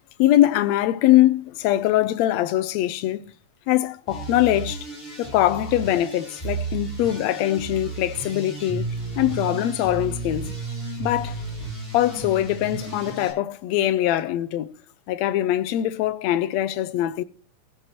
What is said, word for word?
Even the American Psychological Association has acknowledged the cognitive benefits like improved attention, flexibility, and problem solving skills. But also, it depends on the type of game we are into. Like, have you mentioned before, Candy Crush has nothing.